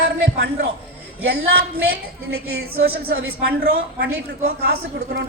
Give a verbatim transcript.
எல்லாருமே பண்றோம், எல்லாருமே இன்னைக்கு சோஷியல் சர்வீஸ் பண்றோம், பண்ணிட்டு இருக்கோம், காசு கொடுக்கறோம்.